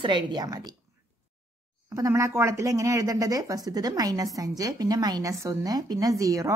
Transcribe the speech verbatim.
എഴുതിയാൽ മതി. അപ്പോൾ നമ്മൾ ആ കോളത്തിൽ എങ്ങനെ എഴുതേണ്ടത്? ഫസ്റ്റത്തേത് മൈനസ് അഞ്ച്, പിന്നെ മൈനസ് ഒന്ന്, പിന്നെ സീറോ,